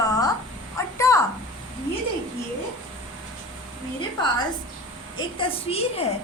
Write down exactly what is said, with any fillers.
और टा। ये देखिए मेरे पास एक तस्वीर है।